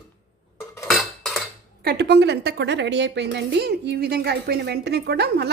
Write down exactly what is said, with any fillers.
కట్టు పొంగల్ అంతా కూడా రెడీ అయిపోయిందండి. ఈ విధంగా అయిపోయిన వెంటనే కూడా మళ్ళీ